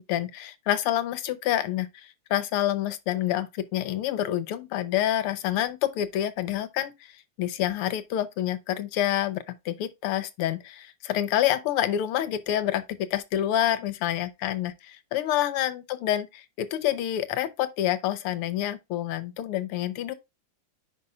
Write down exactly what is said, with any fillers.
dan rasa lemes juga. Nah, rasa lemes dan nggak fit-nya ini berujung pada rasa ngantuk gitu ya, padahal kan di siang hari itu waktunya kerja, beraktivitas, dan seringkali aku nggak di rumah gitu ya, beraktivitas di luar misalnya kan. Nah, tapi malah ngantuk dan itu jadi repot ya kalau seandainya aku ngantuk dan pengen tidur.